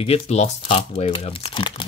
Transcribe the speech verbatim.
It gets lost halfway when I'm speaking.